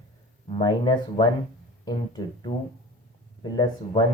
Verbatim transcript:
minus one into two plus one